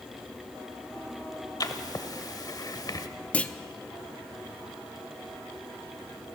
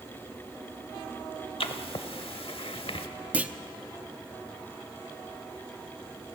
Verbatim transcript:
(no speech)